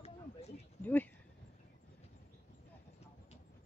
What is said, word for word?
Uy.